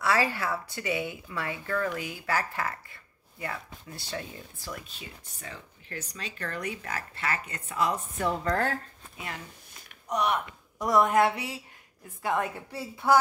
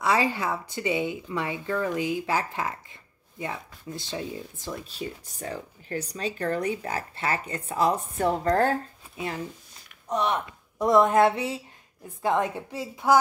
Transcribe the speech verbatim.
I have today my girly backpack. Yeah, I'm going to show you. It's really cute. So here's my girly backpack. It's all silver and oh, a little heavy. It's got like a big pocket.